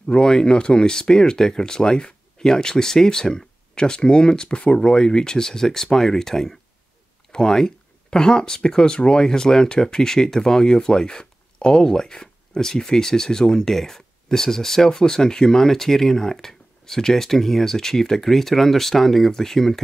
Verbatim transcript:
Roy not only spares Deckard's life, he actually saves him, just moments before Roy reaches his expiry time. Why? Perhaps because Roy has learned to appreciate the value of life, all life, as he faces his own death. This is a selfless and humanitarian act, suggesting he has achieved a greater understanding of the human condition